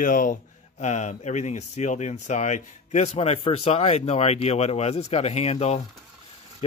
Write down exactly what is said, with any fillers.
Still, um, everything is sealed inside. This, when I first saw, I had no idea what it was. It's got a handle.